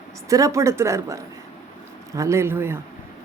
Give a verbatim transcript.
ஸ்திரப்படுத்துகிறார் பாருங்க. அல்லேலூயா.